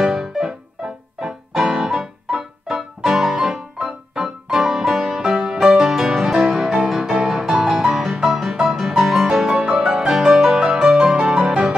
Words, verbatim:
(no speech)